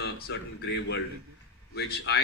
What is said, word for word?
a certain grey world, which I